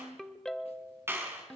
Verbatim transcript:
(no speech)